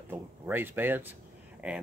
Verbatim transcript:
the raised beds, and